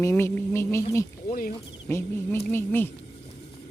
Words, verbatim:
มีมีมีมีมีมีมีมีมีมี